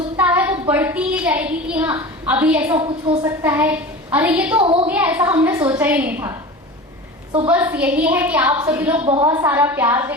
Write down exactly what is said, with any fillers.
उत्सुकता है वो बढ़ती ही जाएगी कि हाँ अभी ऐसा कुछ हो सकता है, अरे ये तो हो गया, ऐसा हमने सोचा ही नहीं था। तो बस यही है कि आप सभी लोग बहुत सारा प्यार